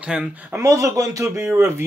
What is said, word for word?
And I'm also going to be reviewing